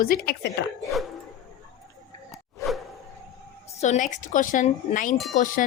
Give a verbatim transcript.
opposite, et cetera. So next question, ninth question.